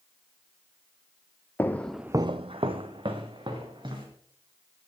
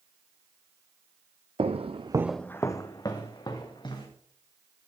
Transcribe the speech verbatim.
(no speech)